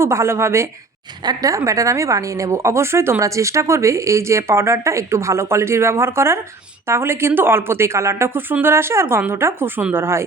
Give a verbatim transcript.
খুব ভালোভাবে একটা ব্যাটার আমি বানিয়ে নেব। অবশ্যই তোমরা চেষ্টা করবে এই যে পাউডারটা একটু ভালো কোয়ালিটির ব্যবহার করার, তাহলে কিন্তু অল্পতেই কালারটা খুব সুন্দর আসে আর গন্ধটা খুব সুন্দর হয়।